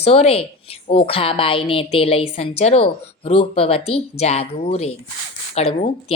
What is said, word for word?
સોરે, ઓખા બાઈને તે લઈ સંચરો, રૂપવતી જાગવું રે. કડવું